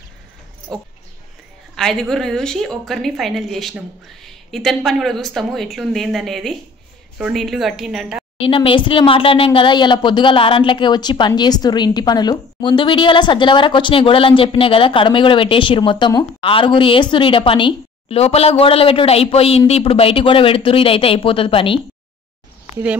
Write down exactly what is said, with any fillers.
ఐదుగురిని చూసి ఒక్కరిని ఫైనల్ చేసినాము. ఇతని పని కూడా చూస్తాము ఎట్లుంది ఏందనేది. రెండు ఇండ్లు కట్టిండంట. నిన్న మేస్త్రీలు మాట్లాడినాం కదా, ఇలా పొద్దుగా ఆరంట్లకే వచ్చి పని చేస్తుర్రు ఇంటి పనులు. ముందు వీడియోలో సజ్జల వరకు వచ్చినాయి గోడలు అని చెప్పినాయి కదా, కడమ కూడా పెట్టేసిరు. మొత్తము ఆరుగురు వేస్తురు ఇడ పని. లోపల గోడలు పెట్టుడు అయిపోయింది, ఇప్పుడు బయట కూడా పెడుతురు. ఇదైతే అయిపోతుంది పని. ఇదేమో